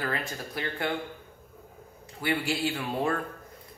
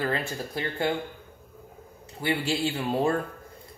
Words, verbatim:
into the clear coat, we would get even more